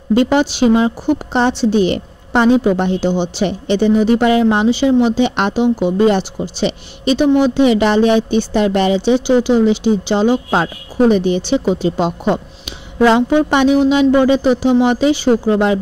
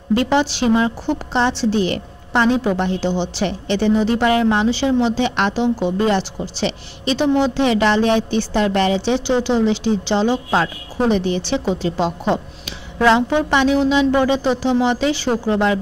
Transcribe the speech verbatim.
বিপদ সীমার খুব কাছ দিয়ে পানি প্রবাহিত হচ্ছে। এতে নদীপাড়ের মানুষের মধ্যে আতঙ্ক বিরাজ করছে। ইতোমধ্যে ডালিয়ায় তিস্তার ব্যারেজে চৌচল্লিশটি জলকপাট খুলে দিয়েছে কর্তৃপক্ষ। রংপুর পানি উন্নয়ন বোর্ডের তথ্য মতে শুক্রবার